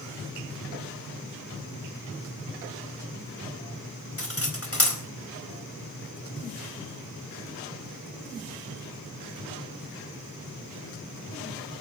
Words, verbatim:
(no speech)